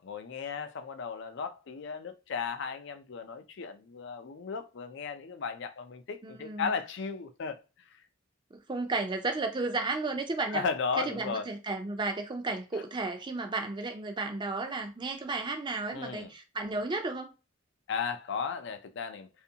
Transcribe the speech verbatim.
Ngồi nghe xong bắt đầu là rót tí, a, nước trà, hai anh em vừa nói chuyện, vừa uống nước, vừa nghe những cái bài nhạc mà mình thích, mình Ừm, thấy khá ừm. là chill. Khung cảnh là rất là thư giãn luôn đấy chứ bạn nhỉ? À, Thế đó, thì đúng bạn có rồi. thể kể một vài cái khung cảnh cụ thể khi mà bạn với lại người bạn đó là nghe cái bài hát nào ấy mà cái Ừm. bạn nhớ nhất được không? À, có, nè, thực ra thì